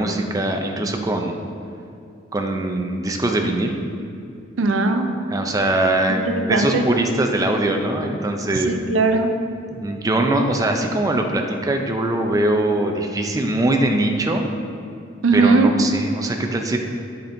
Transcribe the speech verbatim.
música, incluso con, con discos de vinil. Ah. O sea, de esos puristas del audio, ¿no? Entonces, sí, claro. Yo no, o sea, así como lo platica, yo lo veo difícil, muy de nicho, pero no sé, o sea, ¿qué tal si